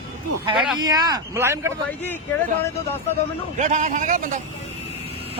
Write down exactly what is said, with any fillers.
ਤੂੰ ਹੈਗੀ ਆ ਮੁਲਾਜ਼ਮ ਕੱਢ ਬਾਈ ਜੀ ਕਿਹੜੇ ਥਾਣੇ ਤੋਂ ਦੱਸ ਤਾ ਦੋ ਮੈਨੂੰ ਜਿਹੜਾ ਥਾਣਾ ਥਾਣਾ ਦਾ ਬੰਦਾ